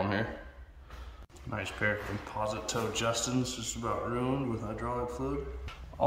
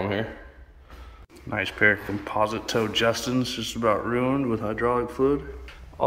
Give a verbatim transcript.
here. Nice pair of composite toe Justins, just about ruined with hydraulic fluid.